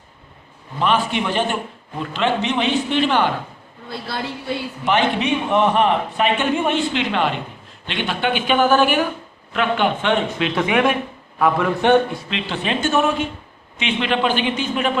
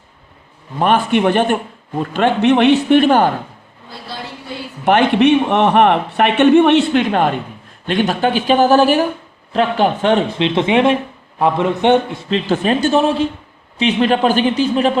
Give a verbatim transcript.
मास की वजह से वो ट्रक भी वही स्पीड में आ रहा था, वही गाड़ी भी वही, बाइक भी, हाँ साइकिल भी वही स्पीड में आ रही थी, लेकिन धक्का किसका ज़्यादा लगेगा? ट्रक का। सर स्पीड तो सेम है। आप बोलोगे सर स्पीड तो सेम थी दोनों की, तीस मीटर पर सेकेंड तीस मीटर पर